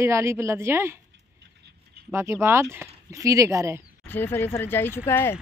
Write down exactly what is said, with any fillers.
Rally पे लद जाए, बाकी बाद फीरे घर है। शेर फरे फर जा ही चुका है।